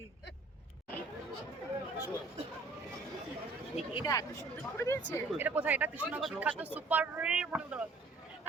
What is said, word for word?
এটা এত সুন্দর করে দিয়েছে। এটা কোথায়? এটা কৃষ্ণনগর বিখ্যাত সুপার